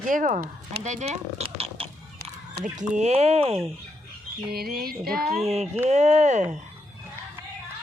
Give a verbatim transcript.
কে গো এটাই দে আরে কে কে রে এটা কে গে